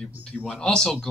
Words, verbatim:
W T one. Also